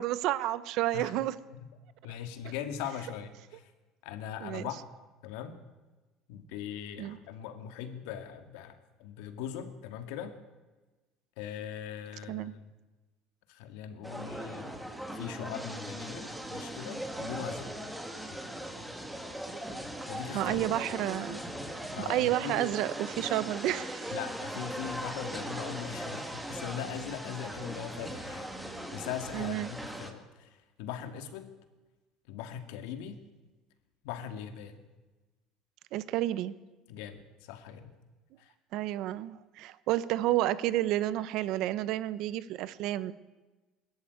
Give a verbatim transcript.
صعب شوية. ماشي اللي جايه دي صعبه شويه. انا انا ماشي. بحر تمام، ب- مم. م- محيط ب- ب- بجزر تمام كده. تمام. آم، خلينا نقول في شعاب مرجانيه ماشي ولونه ازرق. هو اديكي أي بحر؟ أي بحر أزرق وفيه شعاب مرجانية؟ لا في في البحر المتوسط فيه لونه ازرق بس هو ده ازرق ازرق كده اللي هو فاهم. بس أنا اسهلها لك مهم. شويه. البحر الاسود، البحر الكاريبي، بحر اليابان. الكاريبي. جامد صح كده. أيوة، قلت هو أكيد اللي لونه حلو لأنه دايما بيجي في الأفلام.